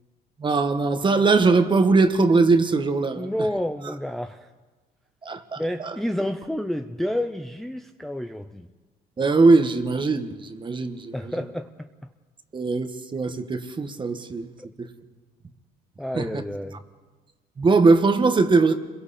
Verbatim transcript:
Non, non, ça, là, j'aurais pas voulu être au Brésil ce jour-là. Non, mon gars. Mais ils en font le deuil jusqu'à aujourd'hui. Eh oui, j'imagine, j'imagine, j'imagine. Et c'est- ouais, c'était fou, ça aussi. C'était fou. Aïe, aïe, aïe. Bon, ben franchement, c'était vrai.